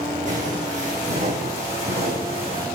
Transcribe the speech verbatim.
(no speech)